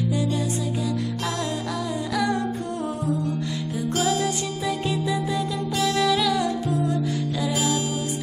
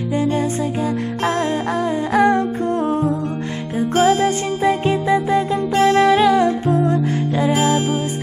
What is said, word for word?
dan rasakan aku. Kekuatan cinta kita takkan pernah repot, terhapus